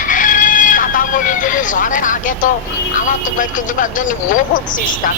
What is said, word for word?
কাটামুড়ি যদি ঝড়ের আগে তো আমার তো ব্যক্তি দেবার জন্য বহুত চেষ্টা